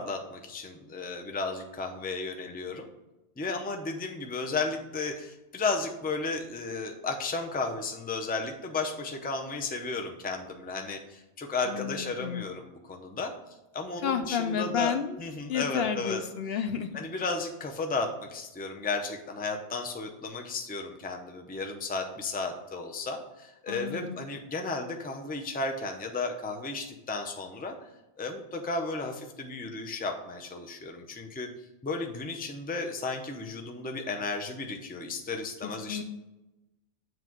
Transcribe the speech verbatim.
Rahatlatmak için, eee, birazcık kahveye yöneliyorum. Ya, ama dediğim gibi özellikle birazcık böyle, eee, akşam kahvesinde özellikle baş başa kalmayı seviyorum kendimle. Hani, çok arkadaş Anladım. aramıyorum bu konuda ama onun Kahvem ve dışında da Hı ben hı, evet, yeter evet. diyorsun yani. Hani, birazcık kafa dağıtmak istiyorum gerçekten, hayattan soyutlamak istiyorum kendimi bir yarım saat, bir saat de olsa, eee, ve, Anladım. hani, genelde kahve içerken ya da kahve içtikten sonra, eee, mutlaka böyle hafif de bir yürüyüş yapmaya çalışıyorum. Çünkü böyle gün içinde sanki vücudumda bir enerji birikiyor. İster istemez iş Kesin